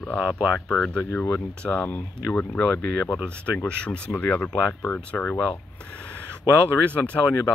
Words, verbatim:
uh, blackbird that you wouldn't um, you wouldn't really be able to distinguish from some of the other blackbirds very well. Well, the reason I'm telling you about